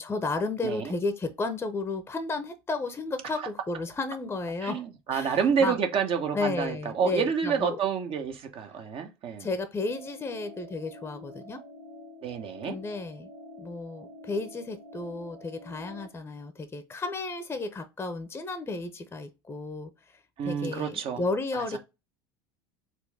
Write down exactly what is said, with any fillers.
저 나름대로 네. 되게 객관적으로 판단했다고 생각하고 그거를 사는 거예요. 아 나름대로 아 객관적으로 네. 판단했다고. 어 네. 예를 그러니까 들면 뭐 어떤 게 있을까요? 예. 예. 제가 베이지색을 되게 좋아하거든요. 네네. 근데 뭐 베이지색도 되게 다양하잖아요. 되게 카멜색에 가까운 진한 베이지가 있고 음 되게 그렇죠. 맞아. 여리여리